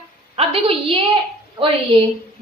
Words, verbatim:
अब देखो ये और ये